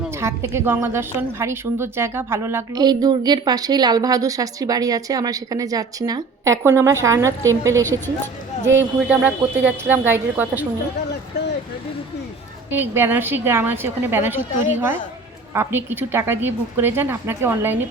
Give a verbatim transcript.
ছাদ থেকে গঙ্গা দর্শন ভারী সুন্দর জায়গা, ভালো লাগলো। এই দুর্গের পাশেই লাল বাহাদুর শাস্ত্রী বাড়ি আছে, আমরা সেখানে যাচ্ছি না। এখন আমরা সারনাথ টেম্পল এসেছি। যে এই ঘুরিটা আমরা করতে যাচ্ছিলাম গাইডের কথা শুনে। এই বেনারসি গ্রাম আছে, ওখানে বেনারসি তৈরি হয়। আপনি কিছু টাকা দিয়ে বুক করে যান, আপনাকে অনলাইনে